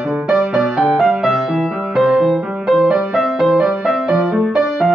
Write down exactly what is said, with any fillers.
(no speech)